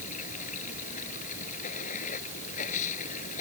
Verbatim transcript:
(no speech)